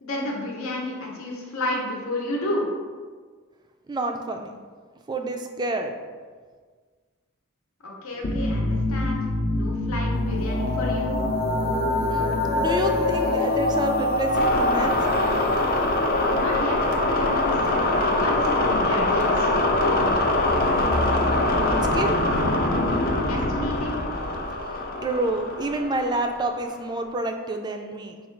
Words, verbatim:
Then the biryani achieves flight before you do. Not funny. Food is scared. Okay, okay, understand. No flight biryani for you. Do you think gadgets are replacing humans? Not yet. Because humans love gadgets. What skill? Estimating. True. Even my laptop is more productive than me.